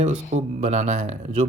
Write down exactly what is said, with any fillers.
उसको बनाना है जो